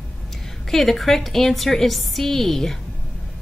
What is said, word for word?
Okay, the correct answer is C.